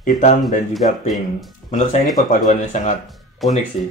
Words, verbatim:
hitam dan juga pink. Menurut saya ini perpaduan yang sangat unik sih.